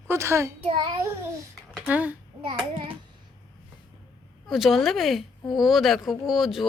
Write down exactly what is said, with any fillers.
কোথায়? হ্যাঁ ও জল দেবে? ও দেখো গো জল